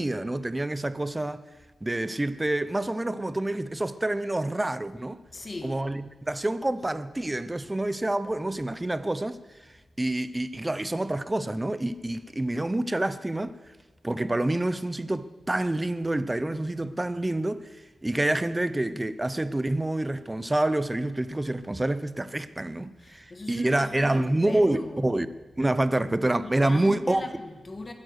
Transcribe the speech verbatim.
¿no? Tenían esa cosa de decirte, más o menos como tú me dijiste, esos términos raros, ¿no? Como Sí. alimentación compartida. Entonces uno dice, ah, bueno, uno se imagina cosas y, y- y claro, y son otras cosas, ¿no? Y, y- y me dio mucha lástima porque Palomino es un sitio tan lindo, el Tayrona es un sitio tan lindo y que haya gente que, que hace turismo irresponsable o servicios turísticos irresponsables, pues te afectan, ¿no? Eso es Y una era, falta era de muy respeto. obvio, una falta de respeto, era, era muy Falta la obvio. cultura